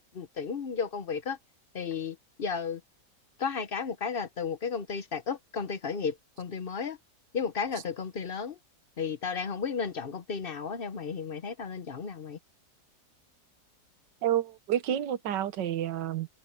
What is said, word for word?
tuyển vô công việc á, thì giờ có hai cái, một cái là từ một cái công ty start up, công ty khởi nghiệp, công ty mới á, với một cái là từ công ty lớn. Thì tao đang không biết nên chọn công ty nào á. Theo mày thì mày thấy tao nên chọn nào mày? Theo ý kiến của tao thì uh,